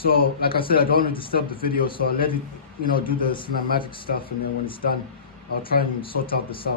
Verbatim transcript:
So like I said, I don't want to disturb the video, so I'll let it, you know, do the cinematic stuff, and then when it's done, I'll try and sort out the sound.